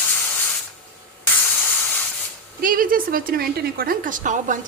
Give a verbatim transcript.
three whistles వచ్చిన వెంటనే కూడా ఇంకా స్టవ్ బంద్